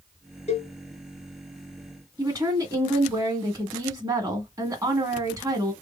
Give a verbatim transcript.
He returned to England wearing the Khedive's Medal and the honorary title